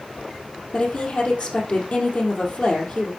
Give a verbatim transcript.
that if he had expected anything of a flare, he would